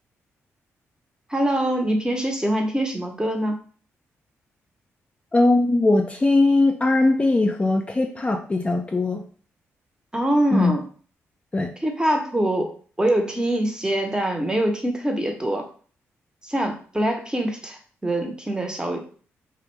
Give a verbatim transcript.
Hello，你平时喜欢听什么歌呢？嗯，我听 R and B 和 K-pop 比较多。嗯，哦对。，K-pop 我有听一些，但没有听特别多。像 Blackpink 可能听的稍微